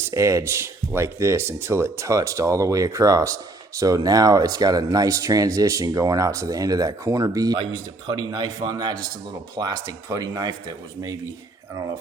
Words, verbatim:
edge like this until it touched all the way across. So now it's got a nice transition going out to the end of that corner bead. I used a putty knife on that, just a little plastic putty knife that was maybe, I don't know if